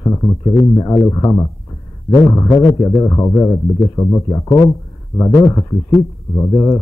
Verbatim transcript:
שאנחנו מכירים מעל אל חמה. דרך אחרת היא הדרך העוברת בגשר בנות יעקב, והדרך השלישית זו הדרך